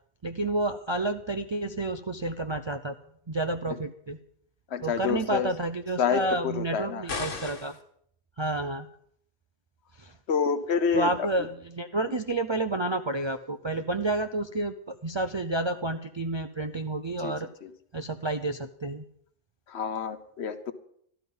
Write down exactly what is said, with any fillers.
लेकिन वो अलग तरीके से उसको सेल करना चाहता था, ज़्यादा प्रॉफिट पे। वो अच्छा, कर जो नहीं पाता था क्योंकि उसका साहित्यपुर होता है नेटवर्क ना। नहीं था उस तरह का। हाँ हाँ। तो फिर तो आप अप- नेटवर्क इसके लिए पहले बनाना पड़ेगा आपको, पहले बन जाएगा तो उसके प- हिसाब से ज़्यादा क्वांटिटी में प्रिंटिंग होगी जी जी और जी जी। सप्लाई दे सकते हैं। हाँ, यह तो